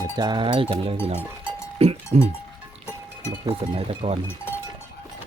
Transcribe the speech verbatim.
กระจายกันเลยพี่น้อง บ่คือสมัยตะก่อน